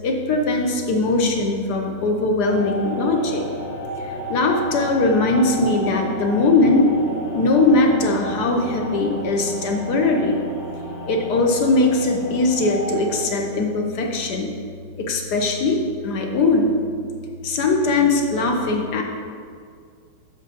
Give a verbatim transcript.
It prevents emotion from overwhelming logic. Laughter reminds me that the moment, no matter how heavy, is temporary. It also makes it easier to accept imperfection, especially my own. Sometimes laughing at